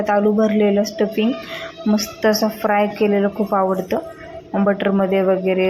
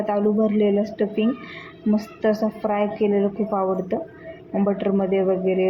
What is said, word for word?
आलू भरलेलं स्टफिंग मस्त असं फ्राय केलेलं खूप आवडतं बटरमध्ये वगैरे